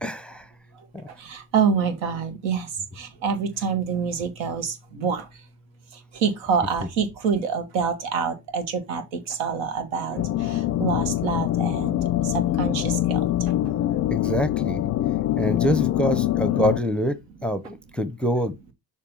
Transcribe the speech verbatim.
Oh my god, yes. Every time the music goes, boom, he, call, uh, he could uh, belt out a dramatic solo about lost love and subconscious guilt. Exactly. And just because uh, Gordon Lewitt uh, could go